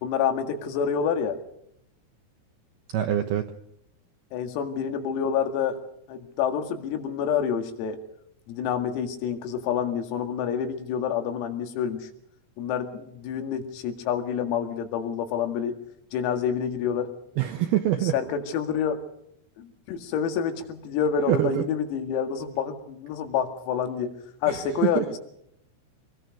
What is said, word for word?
Bunlar Ahmet'e kız arıyorlar ya. Ha, evet evet. En son birini buluyorlar da daha doğrusu biri bunları arıyor işte. Gidin Ahmet'e isteyin kızı falan diye. Sonra bunlar eve bir gidiyorlar adamın annesi ölmüş. Bunlar düğünle şey çalgıyla malgıyla davulla falan böyle cenaze evine giriyorlar. Serkan çıldırıyor. Söve söve çıkıp gidiyor böyle oradan Evet. yine mi değil ya nasıl bak nasıl baktı falan diye. Ha Seko'ya